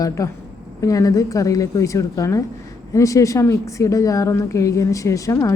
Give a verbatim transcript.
കേട്ടോ. അപ്പോൾ ഞാനത് കറിയിലേക്ക് ഒഴിച്ച് കൊടുക്കുകയാണ്. അതിന് ശേഷം മിക്സിയുടെ ജാറൊന്ന് കഴുകിയതിന് ശേഷം